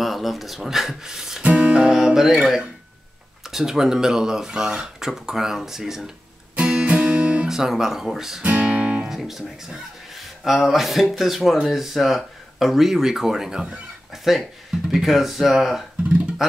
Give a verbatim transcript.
Oh, I love this one. uh, but anyway, since we're in the middle of uh, Triple Crown season, a song about a horse seems to make sense. Um, I think this one is uh, a re-recording of it. I think because uh, I